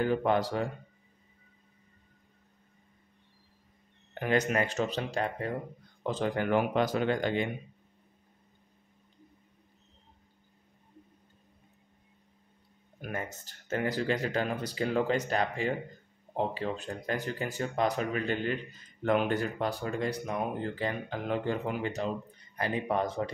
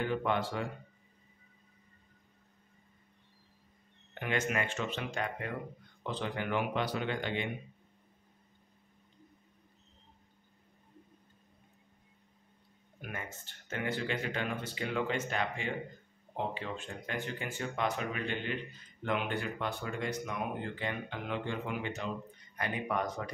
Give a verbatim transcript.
the password, and guys next option tap here. Oh sorry, wrong password guys. Again next, then as you can see turn off skin lock guys, tap here OK option. Friends, you can see your password will delete long digit password guys. Now you can unlock your phone without any password.